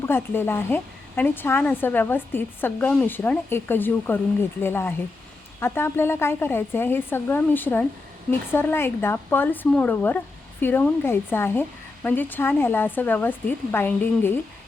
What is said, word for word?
घातलेलं आहे आणि छान असं व्यवस्थित सगळं मिश्रण एकजीव करून घेतलेलं आहे। आता आपल्याला काय करायचं आहे, हे सगळं मिश्रण मिक्सरला एकदा पल्स मोडवर फिरवून घ्यायचं आहे, म्हणजे छान ह्याला असं व्यवस्थित बाइंडिंग येईल।